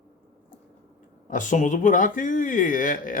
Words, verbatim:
a soma do buraco e é,